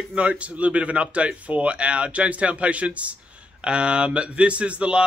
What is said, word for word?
Quick note, a little bit of an update for our Jamestown patients. Um, this is the last